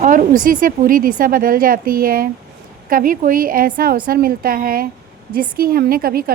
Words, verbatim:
और उसी से पूरी दिशा बदल जाती है। कभी कोई ऐसा अवसर मिलता है जिसकी हमने कभी